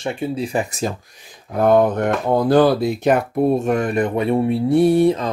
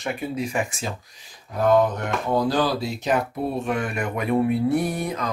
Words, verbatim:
chacune des factions. Alors, euh, on a des cartes pour euh, le Royaume-Uni,